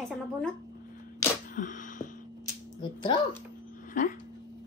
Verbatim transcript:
Ay, sa mabunot. Good throw. Ha?